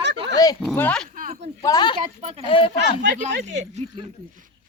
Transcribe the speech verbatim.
पळा पळा